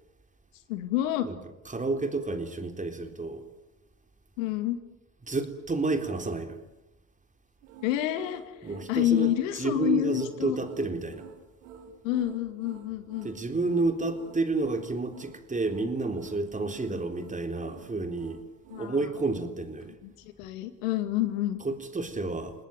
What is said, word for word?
うん、なんかカラオケとかに一緒に行ったりすると、うん、ずっとマイク離さないのよ。えー、もうひたすら自分がずっと歌ってるみたいな。で自分の歌ってるのが気持ちよくてみんなもそれ楽しいだろうみたいな風に思い込んじゃってんのよね。違い、うんうんうん、こっちとしては